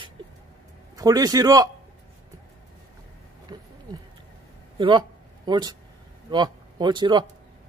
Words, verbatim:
폴리시로 이리 와. 옳지. 이리 와. 옳지. 이리 와.